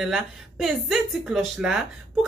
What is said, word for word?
là, pesez ti cloche là pour